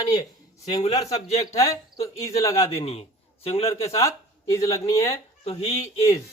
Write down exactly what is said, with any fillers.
singular subject है तो is लगा देनी है, सिंगुलर के साथ इज लगनी है, तो ही इज,